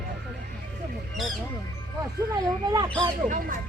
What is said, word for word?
શું એવું નહીં રાખવાનું